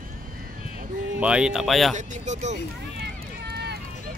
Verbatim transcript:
Baik, tak payah.